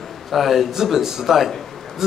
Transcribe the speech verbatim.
在日本时代。